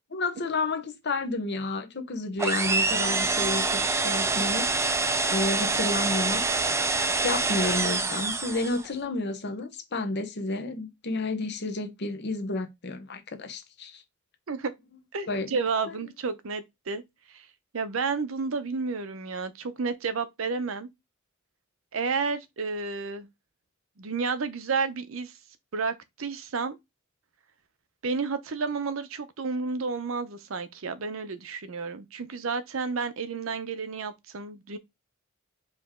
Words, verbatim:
Bunu hatırlanmak isterdim ya. Çok üzücü yani o kadar bir şey yapıp şey yapmamak, eee, hatırlanmamak. Yapmıyorum o yüzden. Siz beni hatırlamıyorsanız ben de size dünyayı değiştirecek bir iz bırakmıyorum arkadaşlar. Böyle. Cevabın çok netti. Ya ben bunda bilmiyorum ya. Çok net cevap veremem. Eğer e, dünyada güzel bir iz bıraktıysam beni hatırlamamaları çok da umurumda olmazdı sanki ya. Ben öyle düşünüyorum. Çünkü zaten ben elimden geleni yaptım. Dü-